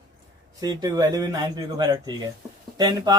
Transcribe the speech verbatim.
सी to की value भी nine P को वैल्यू ठीक है। Ten power